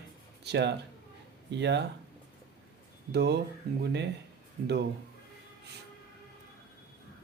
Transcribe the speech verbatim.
चार या दो गुने दो